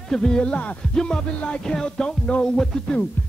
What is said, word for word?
to be alive. You're mobbing like hell, don't know what to do.